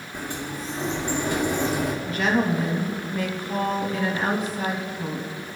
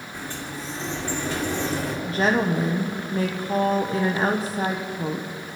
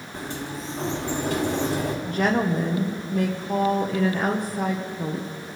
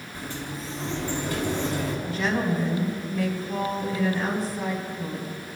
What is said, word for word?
Gentlemen may call in an outside coat